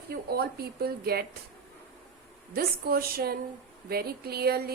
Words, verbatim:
you all people get this question very clearly.